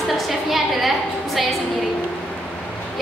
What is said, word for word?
Master chef-nya adalah ibu saya sendiri.